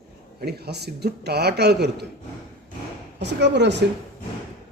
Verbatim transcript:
आणि हा सिद्धू टाळाटाळ करतोय. असं का बरं असेल?